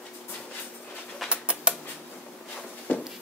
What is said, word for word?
(no speech)